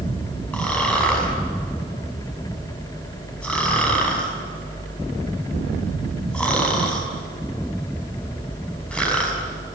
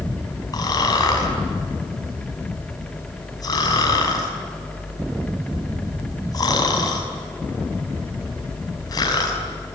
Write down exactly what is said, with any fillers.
(no speech)